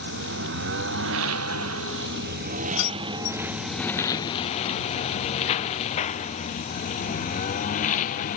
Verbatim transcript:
(no speech)